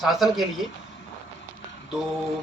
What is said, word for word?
शासन के लिए दो